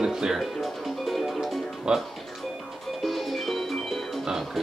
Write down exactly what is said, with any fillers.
Clear. What? Oh, okay.